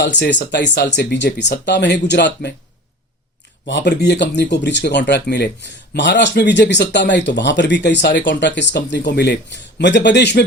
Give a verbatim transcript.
साल से सत्ताईस साल से बीजेपी सत्ता में है गुजरात में, वहां पर भी ये कंपनी को ब्रिज के कॉन्ट्रैक्ट मिले। महाराष्ट्र में बीजेपी सत्ता में आई तो वहां पर भी कई सारे कॉन्ट्रैक्ट इस कंपनी को मिले। मध्य प्रदेश में